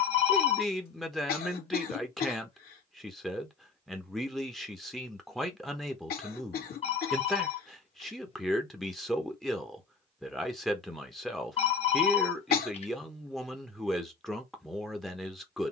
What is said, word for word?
"Indeed, madame, indeed I can't," she said, and really she seemed quite unable to move. In fact, she appeared to be so ill that I said to myself, "Here is a young woman who has drunk more than is good."